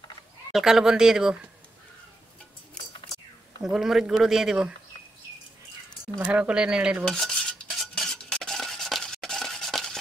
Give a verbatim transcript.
হালকা লবণ দিয়ে দেব, গোলমরিচ গুঁড়ো দিয়ে দেব, ভালো করে নেড়ে দেব।